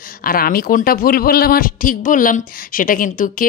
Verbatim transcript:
আর আমি কোনটা ভুল বললাম আর ঠিক বললাম সেটা কিন্তু কে